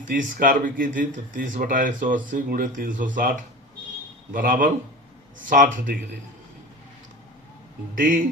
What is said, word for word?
तीस कार बिकी थी तो तीस बटा एक सौ अस्सी गुणे तीन सौ साठ बराबर साठ डिग्री। डी